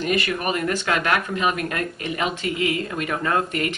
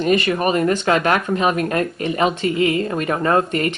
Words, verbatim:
an issue holding this guy back from having L T E, and we don't know if the A T